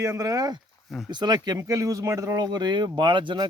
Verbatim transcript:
ಅಂದ್ರೆ ಈ ಸಲ ಕೆಮಿಕಲ್ ಯೂಸ್ ಮಾಡಿದ್ರೊಳಗೆ ರೀ ಭಾಳ ಜನ